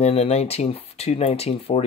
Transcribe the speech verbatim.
In the nineteen forty